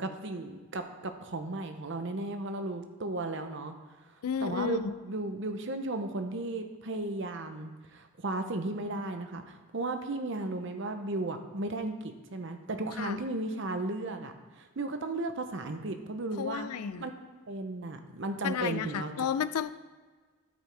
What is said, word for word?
กับสิ่งกับกับของใหม่ของเราแน่ๆเพราะเรารู้ตัวแล้วเนาะอืมแต่ว่าอืมบิวบิวชื่นชมคนที่พยายามคว้าสิ่งที่ไม่ได้นะคะเพราะว่าพี่เมียรู้ไหมว่าบิวอ่ะไม่ได้อังกฤษใช่ไหมแต่ทุกครั้ค่ะงที่มีวิชาเลือกอ่ะบิวก็ต้องเลือกภาษาอังกฤษเพราะบิวเพราะว่ารู้ว่าไงอ่ะมันเป็นอ่ะมันมันจำเป็นอะไรนะคะอ๋อถึงเราจะ มันจำ